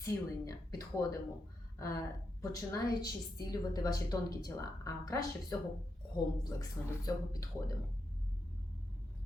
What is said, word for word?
зцілення підходимо, починаючи зцілювати ваші тонкі тіла, а краще всього комплексно до цього підходимо.